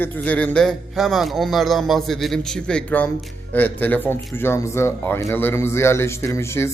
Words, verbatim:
üzerinde hemen onlardan bahsedelim. Çift ekran, evet, telefon tutacağımızı, aynalarımızı yerleştirmişiz.